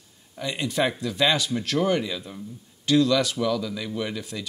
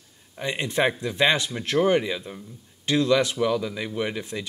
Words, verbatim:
In fact, the vast majority of them do less well than they would if they